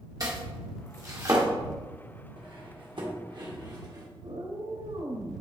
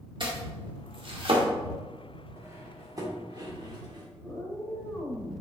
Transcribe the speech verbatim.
(no speech)